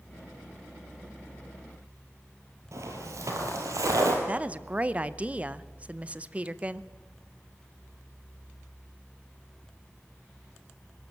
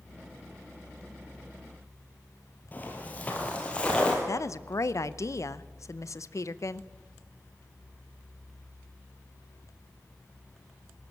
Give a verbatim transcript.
"That is a great idea," said Missus Peterkin.